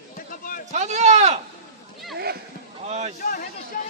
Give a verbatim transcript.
찬우야! 아,